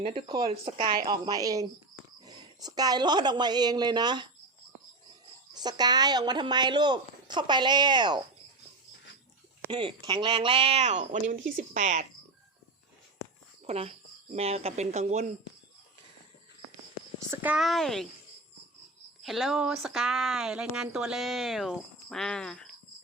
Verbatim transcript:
นะทุกคนสกายออกมาเองสกายรอดออกมาเองเลยนะสกายออกมาทำไมลูกเข้าไปแล้วแข็งแรงแล้ววันนี้วันที่สิบแปดพอนะแม่กับเป็นกังวลสกายเฮลโลสกายรายงานตัวเร็วมา